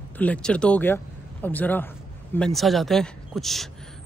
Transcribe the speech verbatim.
तो लेक्चर तो हो गया, अब ज़रा मेंसा जाते हैं, कुछ